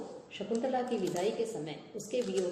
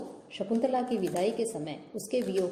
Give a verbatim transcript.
शकुंतला की विदाई के समय उसके वियोग